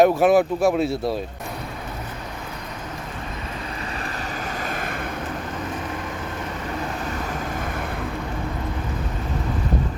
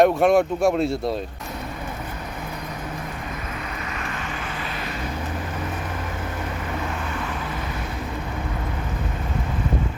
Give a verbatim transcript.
ઉખાડવા ટૂંકા પડી જતા હોય.